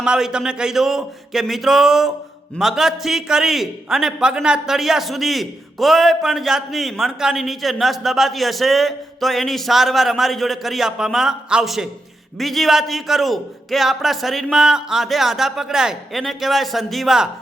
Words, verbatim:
આવે તમને કહી દઉં કે મિત્રો મગજથી કરી અને પગના તળિયા સુધી કોઈ પણ જાતની મણકાની નીચે નસ દબાતી હશે તો એની સારવાર અમારી જોડે કરી આપવામાં આવશે. બીજી વાત એ કરું કે આપણા શરીરમાં આધે આધા પકડાય એને કહેવાય સંધિવા.